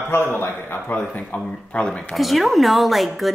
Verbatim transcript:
I probably won't like it. I'll probably think, I'll probably make fun of it. Because you don't know, like, good